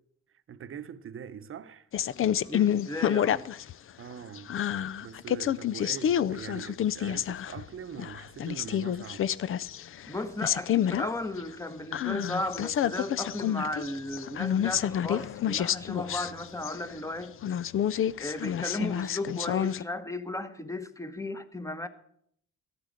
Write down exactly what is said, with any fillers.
انت جاي في ابتدائي صح؟ Des aquells memorables. Ah, aquests últims estius, els últims dies de, de, de l'estiu, les vespres de setembre, la plaça del poble s'ha convertit en un escenari majestuós, on els músics, amb les seves cançons,